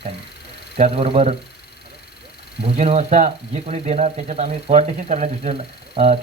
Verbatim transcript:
त्याचबरोबर भोजन व्यवस्था जे कोणी देणार त्याच्यात आम्ही कोऑर्डिनेशन करण्याच्या दृष्टीनं